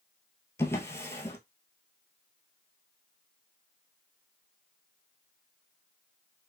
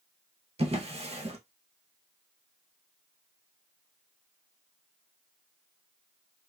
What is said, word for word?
(no speech)